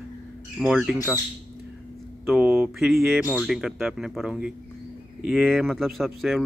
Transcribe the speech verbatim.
Moulting का, तो फिर ये मोल्टिंग करता है अपने परों की। ये मतलब सबसे